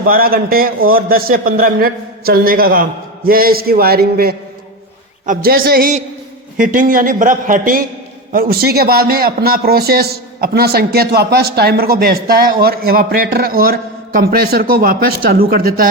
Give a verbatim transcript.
बारह घंटे और दस से पंद्रह मिनट चलने का काम। यह है इसकी वायरिंग पे। अब जैसे ही हीटिंग यानी बर्फ़ हटी और उसी के बाद में अपना प्रोसेस अपना संकेत वापस टाइमर को भेजता है और एवापोरेटर और कंप्रेसर को वापस चालू कर देता है।